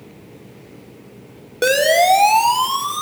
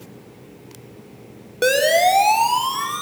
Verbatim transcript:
(no speech)